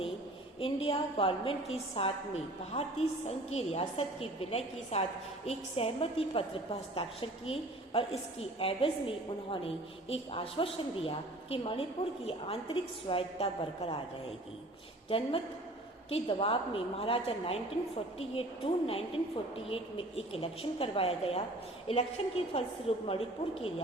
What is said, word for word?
India government के साथ में भारतीय संघ की रियासत के विलय के साथ एक सहमति पत्र पर हस्ताक्षर किए और इसकी एवज में उन्होंने एक आश्वासन दिया कि मणिपुर की आंतरिक स्वायत्तता बरकरार रहेगी। जनमत के दबाव में महाराजा nineteen forty eight to nineteen forty eight में एक इलेक्शन करवाया गया। इलेक्शन के फलस्वरूप मणिपुर की